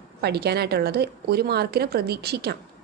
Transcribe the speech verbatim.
പഠിക്കാനായിട്ടുള്ളത്. ഒരു മാർക്കിന് പ്രതീക്ഷിക്കാം